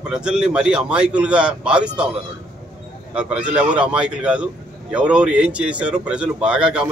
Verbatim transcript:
ప్రజల్ని మరీ అమాయకులుగా భావిస్తా ఉన్నారు. ప్రజలు ఎవరు అమాయకులు కాదు. ఎవరెవరు ఏం చేశారో ప్రజలు బాగా గమనించారు.